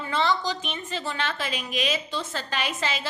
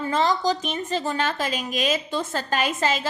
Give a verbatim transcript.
नौ को तीन से गुना करेंगे तो सत्ताईस आएगा।